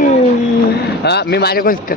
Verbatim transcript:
मी माझ्याकडून